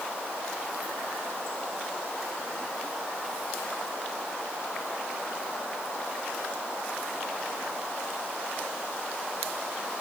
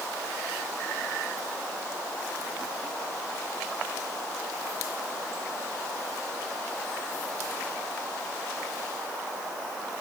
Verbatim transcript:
(no speech)